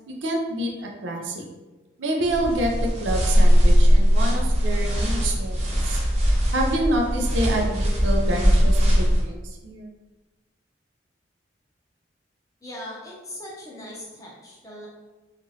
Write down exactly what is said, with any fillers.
You can't beat a classic. Maybe I'll get the club sandwich and one of their new smoothies. Have you noticed they add little garnishes to the drinks here? Yeah, it's such a nice touch. The